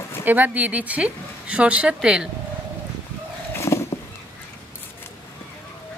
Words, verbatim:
এবার দিয়ে দিচ্ছি সরষের তেল।